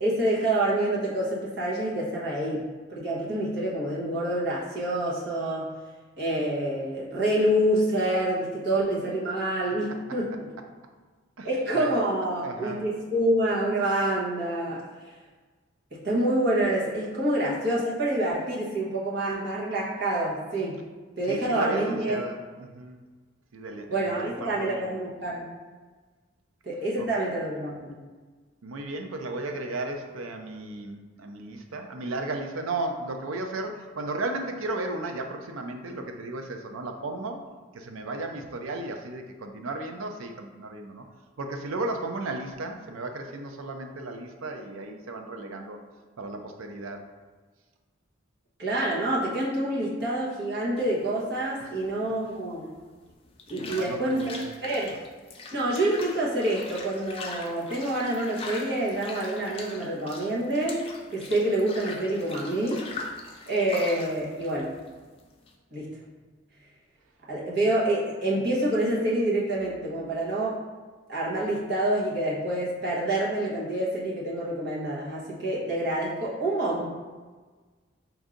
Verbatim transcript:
Ese deja de dormir, no te cose pesadillas y te hace reír. Porque aparte es una historia como de un gordo gracioso, eh, re loser, que todo le sale mal. Es como el que suma una banda. Está muy bueno, es, es como gracioso, es para divertirse un poco más, más relajado, sí. Te Sí, deja sí, lo había dormir bien. escuchado. Ujú. Sí, dale, Bueno, dale ese también lo parte. puedes buscar. Te- Ese Ok. también te lo recomiendo. Muy bien, pues la voy a agregar este, a mi, a mi lista, a mi larga lista. No, lo que voy a hacer, cuando realmente quiero ver una ya próximamente, lo que te digo es eso, ¿no? La pongo, que se me vaya a mi historial y así de que continuar viendo, sí, continuar viendo, ¿no? Porque si luego las pongo en la lista, se me va creciendo solamente la lista y ahí se van relegando para la posteridad. Claro, no, te quedan todo un listado gigante de cosas y no. Y, y No después no sabes qué termina. ver. No, yo intento hacer esto. Cuando tengo ganas de ver una serie, llamo a alguna amiga que me recomiende, que sé que le gusta una serie como a mí. eh, y bueno, listo. Veo, eh, empiezo con esa serie directamente, como para no armar listados y que después perderme la cantidad de series que tengo recomendadas. Así que te agradezco un montón.